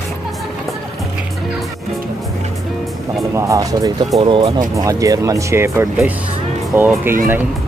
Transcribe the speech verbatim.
Baka mga aso rito, puro ano, mga German Shepherd guys. O K nine.